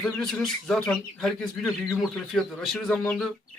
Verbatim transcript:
Bilirsiniz zaten herkes biliyor ki yumurtanın fiyatları aşırı zamlandı.